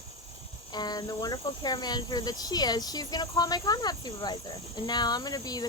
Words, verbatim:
And the wonderful care manager that she is, she's going to call my Comhap supervisor. And now I'm going to be the